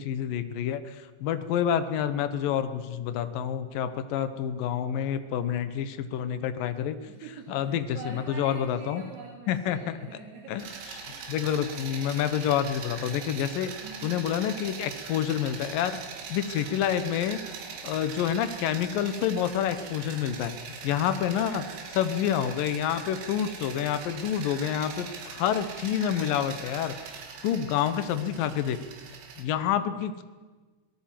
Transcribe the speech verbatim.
चीजें देख रही है। बट कोई बात नहीं यार, मैं तुझे और कुछ बताता हूँ, क्या पता तू गांव में परमानेंटली शिफ्ट होने का ट्राई करे। अ, देख जैसे मैं तुझे और बताता हूँ। देख देख देख, मैं मैं तुझे और चीज बताता हूँ। देखिए जैसे तूने बोला ना कि एक एक्सपोजर मिलता है यार, देख सिटी लाइफ में अ, जो है ना केमिकल से बहुत सारा एक्सपोजर मिलता है। यहाँ पे ना सब्जियां हो गई, यहाँ पे फ्रूट्स हो गए, यहाँ पे दूध हो गए, यहाँ पे हर चीज में मिलावट है यार। तू गांव की सब्जी खा के देख, यहाँ पे की